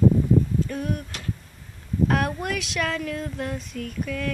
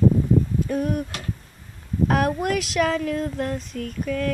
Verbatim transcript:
Ooh, I wish I knew the secret.